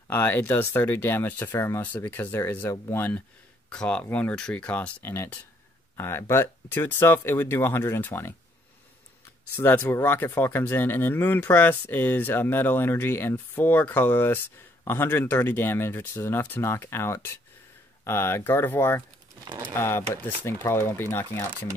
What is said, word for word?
Uh, it does thirty damage to Pheromosa because there is a one, co one retreat cost in it. Uh, but to itself, it would do one hundred twenty. So that's where Rocket Fall comes in. And then Moon Press is a Metal Energy and four colorless, one hundred thirty damage, which is enough to knock out uh, Gardevoir. Uh, but this thing probably won't be knocking out too many